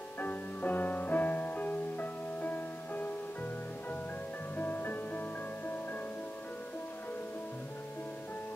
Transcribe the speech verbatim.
(no speech)